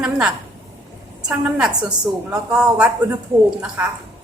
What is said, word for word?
น้ำหนักชั่งน้ำหนักส่วนสูงแล้วก็วัดอุณหภูมินะคะ